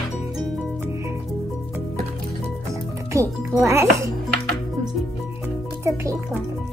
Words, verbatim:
Pink one. It's a pink one.